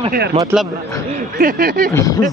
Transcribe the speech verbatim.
मतलब